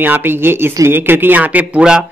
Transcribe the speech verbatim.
यहाँ पे ये इसलिए क्योंकि यहाँ पे पूरा